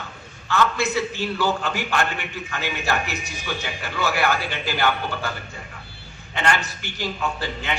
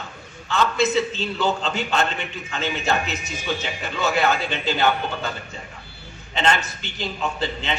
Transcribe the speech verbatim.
आप में से तीन लोग अभी पार्लियामेंट्री थाने में जाके इस चीज को चेक कर लो, अगर आधे घंटे में आपको पता लग जाएगा। And I am speaking of the national